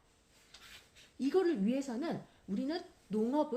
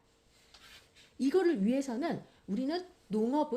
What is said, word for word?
이거를 위해서는 우리는 농업을